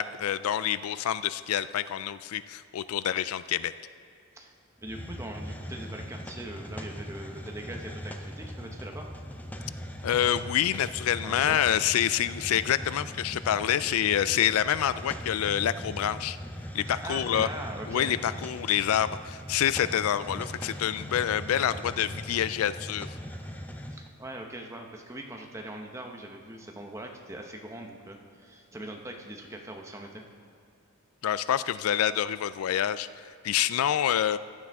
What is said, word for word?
euh, dont les beaux centres de ski alpin qu'on a aussi autour de la région de Québec. Et du coup, dans peut-être pas le quartier, là où il y avait le, le délégat, il y a d'autres activités qui peuvent être faites là-bas? Euh, oui, naturellement. C'est, c'est, c'est exactement ce que je te parlais. C'est, c'est le même endroit que le l'Acrobranche. Les parcours, ah, là. Ah, okay. Oui, les parcours, les arbres, c'est cet endroit-là. Fait que c'est un bel, un bel endroit de villégiature. Ouais, ok, je vois. Parce que oui, quand j'étais allé en hiver, oui, j'avais vu cet endroit-là qui était assez grand. Donc euh, ça ne m'étonne pas qu'il y ait des trucs à faire aussi en été. Alors, je pense que vous allez adorer votre voyage. Puis sinon, euh,